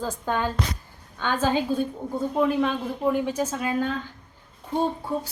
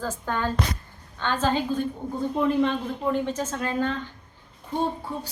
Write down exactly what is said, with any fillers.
असताल. आज आहे गुरु गुरुपौर्णिमा. गुरुपौर्णिमेच्या सगळ्यांना खूप खूप